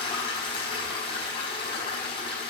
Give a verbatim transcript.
(no speech)